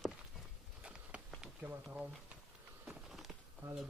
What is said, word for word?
كما ترون هذا